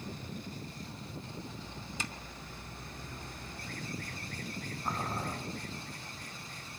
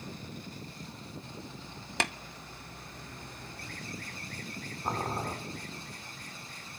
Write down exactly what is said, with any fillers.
(no speech)